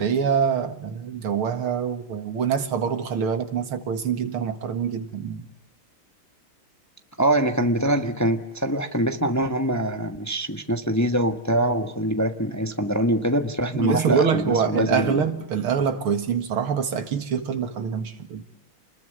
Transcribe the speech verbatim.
هي جوها و- وناسها برضو، خلي بالك ناسها كويسين جدا ومحترمين جدا. اه يعني كان بتاع اللي كان سأل الواحد كان بيسمع عنهم ان هم مش مش ناس لذيذة وبتاع، وخلي بالك من اي اسكندراني وكده، بس الواحد لما راح لسه بقول لقى لك، هو الناس والله زي الفل. الاغلب الاغلب كويسين بصراحه، بس اكيد في قله قليله مش حلوين.